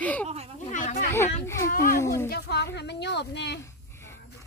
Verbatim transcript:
ให้ป้าน้ำเถอะหุ่นเจ้าของให้มันโยบแน่